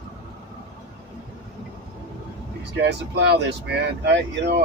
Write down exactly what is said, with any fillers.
These guys that plow this, man, I, you know,